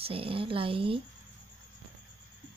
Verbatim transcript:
sẽ lấy